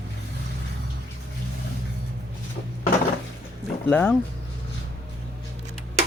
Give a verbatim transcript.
Wait lang.